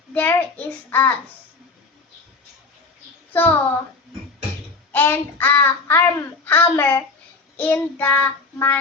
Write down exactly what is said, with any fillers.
there is us. So, and a ham hammer in the man.